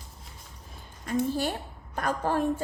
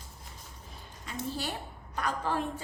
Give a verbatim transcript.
आणि हे पाव पाव इंच